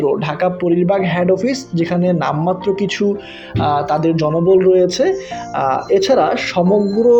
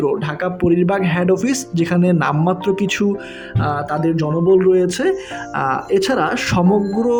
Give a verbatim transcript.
Dhaka Paribagh head office, যেখানে নামমাত্র কিছু তাদের জনবল রয়েছে। এছাড়া সমগ্র